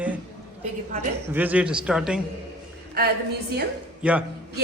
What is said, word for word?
Beg your pardon? Visit starting? Uh, the museum? Yeah. Yeah.